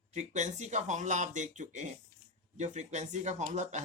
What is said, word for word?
frequency का formula आप देख चुके हैं, जो फ्रीक्वेंसी का फॉर्मूला